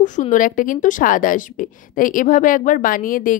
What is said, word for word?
খুব সুন্দর একটা কিন্তু স্বাদ আসবে। তাই এভাবে একবার বানিয়ে দেখ